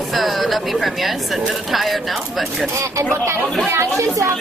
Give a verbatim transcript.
It's a lovely premiere. It's a little tired now, but good. And, and what kind of reactions you have?